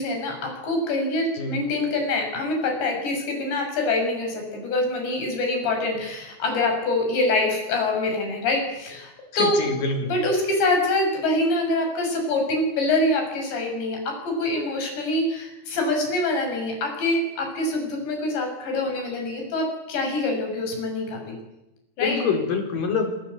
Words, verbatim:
है ना, आपको करियर हुँ, मेंटेन करना है, हमें पता है कि इसके बिना आप सर्वाइव नहीं कर सकते because money is very important अगर आपको ये लाइफ़ अ, में रहना है, राइट? तो जी, बिल्कुल। बट उसके साथ-साथ वही ना अगर आपका सपोर्टिंग पिलर ही आपके साइड नहीं है, आपको कोई इमोशनली समझने वाला नहीं है, आपके आपके सुख-दुःख में कोई साथ खड़ा होने वाला नहीं है, तो आप क्या ही कर लोगे उस मनी का भी, राइट? बिल्कुल, बिल्कुल मतलब